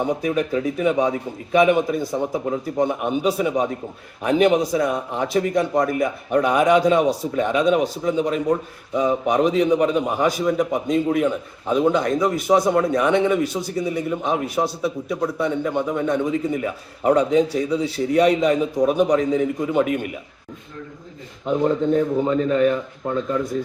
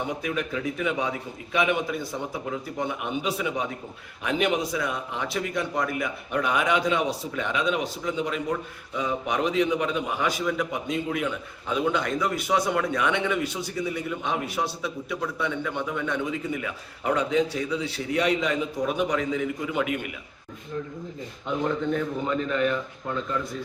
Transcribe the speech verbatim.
സമത്വയുടെ ക്രെഡിറ്റിനെ ബാധിക്കും. ഇക്കാലം അത്രയും സമത്വ പുലർത്തിപ്പോന്ന അന്തസ്സിനെ ബാധിക്കും. അന്യമതസ്ഥനെ ആക്ഷേപിക്കാൻ പാടില്ല. അവരുടെ ആരാധനാ വസ്തുക്കളെ ആരാധനാ വസ്തുക്കൾ എന്ന് പറയുമ്പോൾ പാർവതി എന്ന് പറയുന്ന മഹാശിവന്റെ പത്നിയും കൂടിയാണ്. അതുകൊണ്ട് ഹൈന്ദവ വിശ്വാസമാണ്. ഞാനങ്ങനെ വിശ്വസിക്കുന്നില്ലെങ്കിലും ആ വിശ്വാസത്തെ കുറ്റപ്പെടുത്താൻ എൻ്റെ മതം എന്നെ അനുവദിക്കുന്നില്ല. അവിടെ അദ്ദേഹം ചെയ്തത് ശരിയായില്ല എന്ന് തുറന്നു പറയുന്നതിന് എനിക്കൊരു മടിയുമില്ല. അതുപോലെ തന്നെ ബഹുമാന്യനായ പാണക്കാട് ശ്രീ